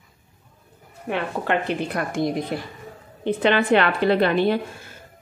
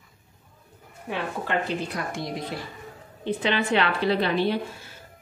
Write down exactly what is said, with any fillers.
मैं आपको करके दिखाती हूँ। देखिए इस तरह से आपके लगानी है।